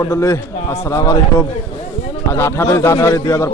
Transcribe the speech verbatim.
মন্ডলী আসসালামু আলাইকুম। আজ আঠারোই জানুয়ারি দুই হাজার